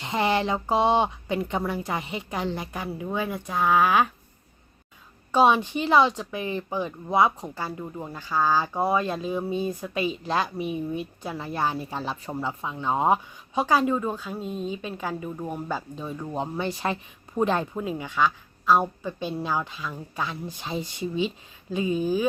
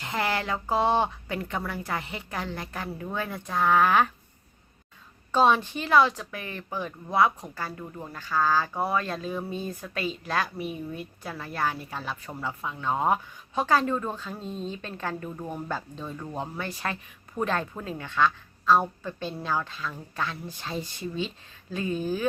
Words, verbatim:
แชร์แล้วก็เป็นกำลังใจให้กันและกันด้วยนะจ๊ะก่อนที่เราจะไปเปิดวาร์ปของการดูดวงนะคะก็อย่าลืมมีสติและมีวิจารณญาณในการรับชมรับฟังเนาะเพราะการดูดวงครั้งนี้เป็นการดูดวงแบบโดยรวมไม่ใช่ผู้ใดผู้หนึ่งนะคะเอาไปเป็นแนวทางการใช้ชีวิตหรือ